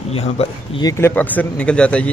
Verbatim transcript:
यहाँ पर ये क्लिप अक्सर निकल जाता है, ये